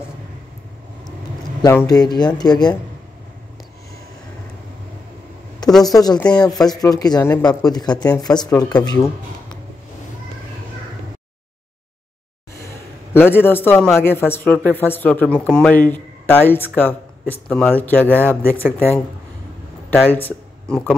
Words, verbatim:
Laundry area दिया गया। तो दोस्तों चलते हैं फर्स्ट फ्लोर की जानिब, आपको दिखाते हैं फर्स्ट फ्लोर का व्यू। लो जी दोस्तों, हम आ गए फर्स्ट फ्लोर पे। फर्स्ट फ्लोर पे मुकम्मल टाइल्स का इस्तेमाल किया गया है। आप देख सकते हैं टाइल्स मुकम्मल